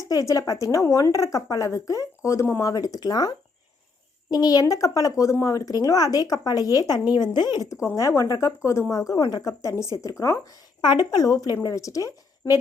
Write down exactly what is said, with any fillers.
ஸ்டேஜில் பார்த்திங்கன்னா ஒன்றரை கப் அளவுக்கு கோதுமை மாவு எடுத்துக்கலாம். நீங்கள் எந்த கப்பால் கோதுமை மாவு எடுக்கிறீங்களோ அதே கப்பாலேயே தண்ணி வந்து எடுத்துக்கோங்க. ஒன்றரை கப் கோதுமை மாவுக்கு ஒன்றரை கப் தண்ணி சேர்த்துருக்குறோம். இப்போ அடுப்பை லோ ஃப்ளேமில் வச்சுட்டு